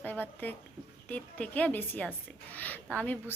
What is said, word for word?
Subscriber থেকে বেশি আসে। তা আমি